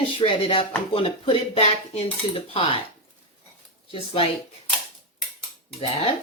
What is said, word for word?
shred it up, I'm going to put it back into the pot. Just like that.